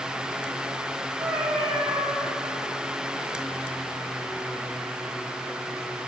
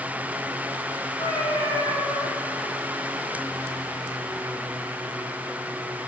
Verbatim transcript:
(no speech)